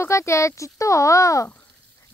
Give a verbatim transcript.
có chơi chỉ to